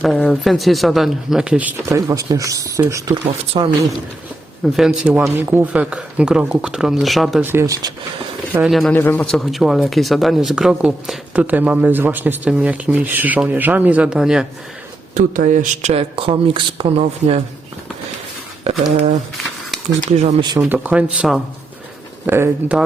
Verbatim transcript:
Więcej zadań, jakieś tutaj właśnie z szturmowcami, więcej łamigłówek, grogu, którą żabę zjeść. Nie, no nie wiem o co chodziło, ale jakieś zadanie z grogu. Tutaj mamy właśnie z tymi jakimiś żołnierzami zadanie. Tutaj jeszcze komiks ponownie. Zbliżamy się do końca. Dalej